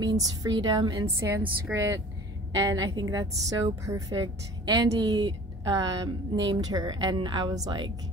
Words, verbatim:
means freedom in Sanskrit, and I think that's so perfect. Andy um, named her, and I was like,